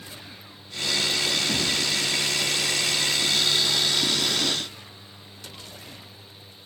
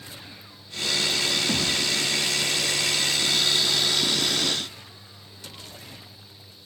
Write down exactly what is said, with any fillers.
(no speech)